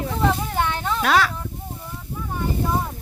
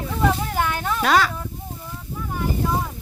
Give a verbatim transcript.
เนาะ